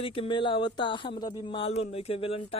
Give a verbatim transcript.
के मेला होता हमरा भी मालूम नहीं के वेलेंटाइन